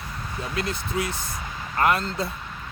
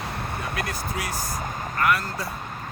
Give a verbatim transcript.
their ministries, and